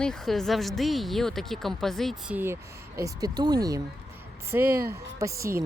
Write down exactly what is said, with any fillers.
У них завжди є такі композиції з петунієм. Це постійно.